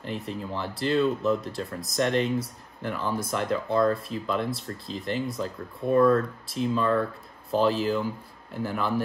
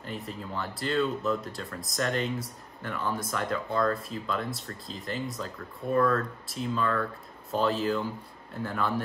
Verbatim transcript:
anything you want to do, load the different settings. Then on the side, there are a few buttons for key things like record, T mark, volume, and then on the